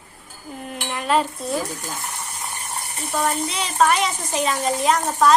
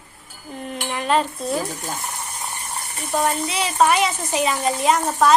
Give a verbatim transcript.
நல்லா இருக்கு. இப்போ வந்து பாயாசம் செய்கிறாங்க இல்லையா, அங்கே பால்